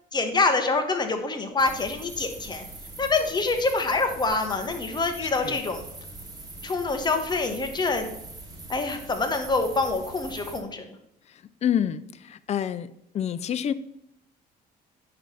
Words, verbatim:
减价的时候根本就不是你花钱，是你减钱。那问题是这不还是花吗？那你说遇到这种冲动消费，你说这，哎呀，怎么能够帮我控制控制呢？嗯，呃，你其实